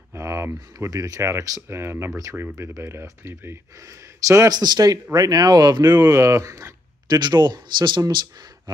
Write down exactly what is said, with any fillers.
um, would be the Caddx, and number three would be the Beta F P V. So that's the state right now of new uh, digital systems.